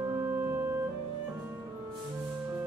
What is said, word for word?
(no speech)